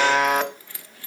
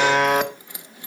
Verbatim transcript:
(no speech)